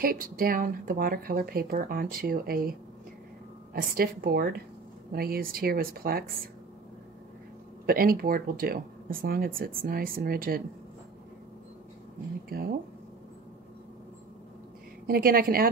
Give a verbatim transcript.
taped down the watercolor paper onto a, a stiff board. What I used here was Plex, but any board will do, as long as it's nice and rigid. There we go. And again, I can add